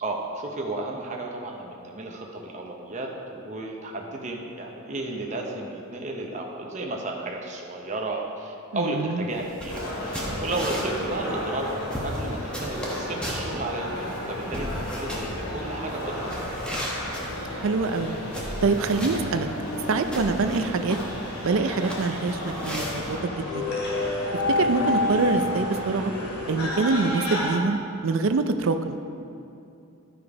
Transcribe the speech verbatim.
آه، شوفي هو أهم حاجة طبعًا إنِّك تعملي خطة بالأولويات، وتحددي يعني إيه اللي لازم يتنقل الأول، زي مثلًا الحاجات الصغيرة أو اللي اهم. بتحتاجيها كتير، ولو رتبتِ بقى الأغراض قبل ما تبدئي بتقسّمي الشغل عليها، فبالتالي بتحسي إن كل حاجة بتخلص. حلو أوي. طيب خلّيني أسألك، ساعات وأنا بانقل حاجات بالاقي حاجات ما لهاش مكان في الأوضة الجديدة، تفتكر ممكن أقرر إزاي بسرعة المكان المناسب ليهم من غير ما تتراكم؟